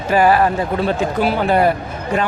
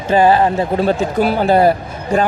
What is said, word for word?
அந்த குடும்பத்திற்கும் அந்த கிராம